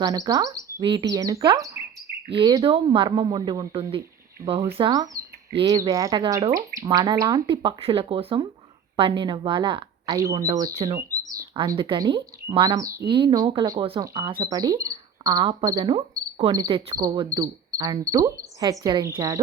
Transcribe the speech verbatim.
కనుక వీటి వెనుక ఏదో మర్మం ఉండి ఉంటుంది. బహుశా ఏ వేటగాడో మనలాంటి పక్షుల కోసం పన్నిన వల అయి ఉండవచ్చును. అందుకని మనం ఈ నూకల కోసం ఆశపడి ఆపదను కొని తెచ్చుకోవద్దు అంటూ హెచ్చరించాడు.